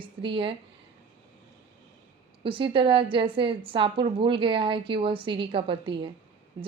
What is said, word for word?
स्त्री है। उसी तरह जैसे सापुर भूल गया है कि वह सीरी का पति है।